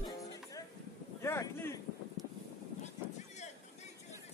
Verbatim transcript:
Yeah, clean.